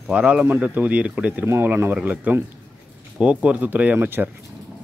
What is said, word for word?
பாராளுமன்ற தொகுதி இருக்கக்கூடிய திருமாவளவன் அவர்களுக்கும் போக்குவரத்து துறை அமைச்சர்